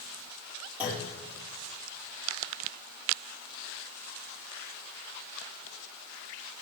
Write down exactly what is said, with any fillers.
(no speech)